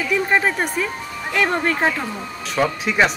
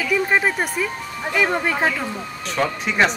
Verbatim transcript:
দিন কাটাইতেছি এইভাবেই কাটামো সব ঠিক আছে